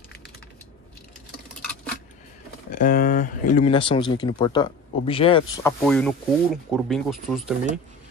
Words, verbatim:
É, iluminaçãozinha aqui no porta-objetos, apoio no couro, couro bem gostoso também.